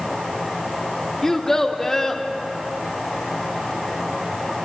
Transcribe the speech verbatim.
You go, girl.